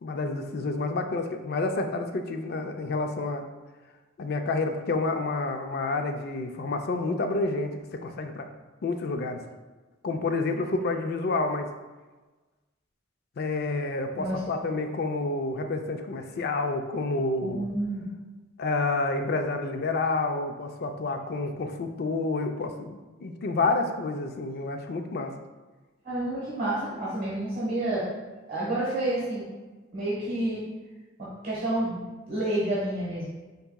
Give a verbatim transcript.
uma das decisões mais bacanas, mais acertadas que eu tive na, em relação à, à minha carreira, porque é uma, uma, uma área de formação muito abrangente, que você consegue ir para muitos lugares. Como, por exemplo, eu fui para o audiovisual, mas é, eu posso atuar também como representante comercial, como uh, empresário liberal, eu posso atuar como consultor, eu posso... E tem várias coisas, assim, eu acho muito massa. Caramba, que massa, massa mesmo, não sabia. Agora foi, assim, meio que uma questão leiga minha mesmo.